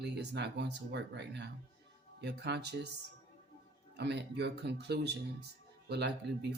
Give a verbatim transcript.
is not going to work right now. Your conscious, I mean, your conclusions will likely be